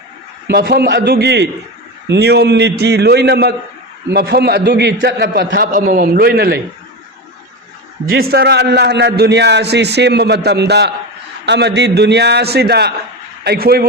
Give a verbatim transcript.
mafam adugi niyom niti loina mak mafam adugi chatna pathap amamam loina lay. Jis tarah Allah na dunya si sem matamda amadi dunya sida ay